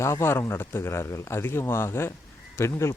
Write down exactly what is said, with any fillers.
வியாபாரம் நடத்துகிறார்கள். அதிகமாக பெண்கள்